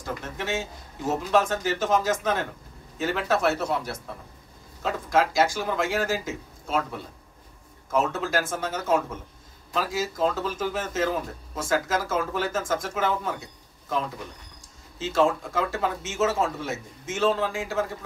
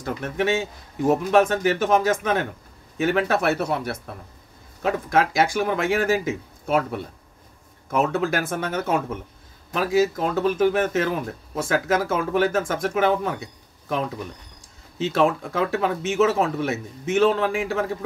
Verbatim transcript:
అవుతుంది. ఎందుకని ఈ ఓపెన్ బాల్స్ అంటే దేంతో ఫామ్ చేస్తున్నాను నేను, ఎలిమెంట్ ఆఫ్ ఐతో ఫామ్ చేస్తాను. కాబట్టి యాక్చువల్గా మనం ఐ అనేది ఏంటి, కౌంటబుల్. కౌంటబుల్ టెన్స్ అన్నాం కదా, కౌంటబుల్. మనకి కౌంటబిలిటీ మీద తీరం ఉంది. ఒక సెట్ కన్నా కౌంటబుల్ అయితే దాని సబ్సెట్ కూడా అవుతుంది మనకి కౌంటబుల్. ఈ కౌంట్ కాబట్టి మనకి బీ కూడా కౌంటబుల్ అయింది. బీలో ఉన్నవన్నీ ఏంటి మనకి ఇప్పుడు